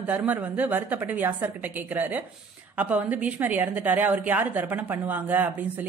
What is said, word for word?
தர்மர் வந்து வருத்தப்பட்டு வியாசர் கிட்ட கேக்குறாரு. அப்ப வந்து பீஷ்மர் இறந்துட்டாரு, அவருக்கு யாரு தர்ப்பணம் பண்ணுவாங்க அப்படின்னு சொல்லி